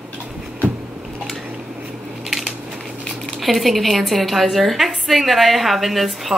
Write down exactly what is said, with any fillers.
I had to think of hand sanitizer. Next thing that I have in this pot